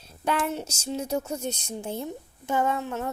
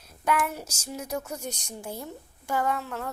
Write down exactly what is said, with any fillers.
Ben şimdi dokuz yaşındayım. Babam bana